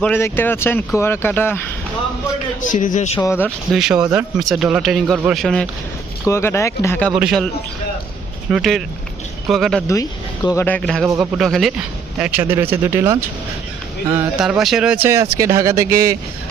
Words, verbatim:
পরে দেখতে পাচ্ছেন কুয়াকাটা সিরিজের সহোদর দুই সহোদর মিস্টার ডলার ট্রেনিং কর্পোরেশনের কুয়াকাটা এক ঢাকা বরিশাল রুটের কুয়াকাটা দুই কুয়াকাটা এক ঢাকা বোকা পটুয়াখালীর একসাথে রয়েছে দুটি লঞ্চ। তার পাশে রয়েছে আজকে ঢাকা থেকে